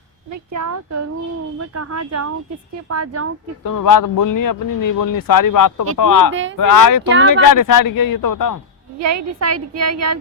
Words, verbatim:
मैं क्या करूं, मैं कहाँ जाऊं, किसके पास जाऊं? किस... तुम्हें बात बोलनी है अपनी, नहीं बोलनी? सारी बात तो बताओ। आ, तो आगे तुमने क्या डिसाइड किया ये तो बताओ। यही डिसाइड किया यार